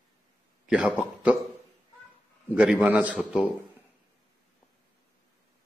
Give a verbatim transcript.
की हा फक्त गरिबांनाच होतो,